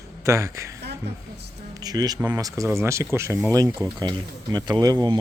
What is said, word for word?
Так. Чуєш, мама сказала, знаєш, яку ще маленьку, каже, металеву